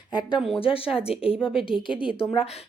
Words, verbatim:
একটা মোজার সাহায্যে এইভাবে ঢেকে দিয়ে তোমরা